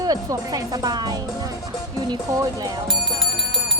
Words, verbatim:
สวมใส่สบายยูนิโคอีกแล้ว